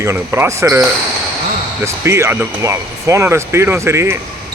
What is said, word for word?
உனக்கு ப்ராசஸரு இந்த ஸ்பீ அந்த ஃபோனோட ஸ்பீடும் சரி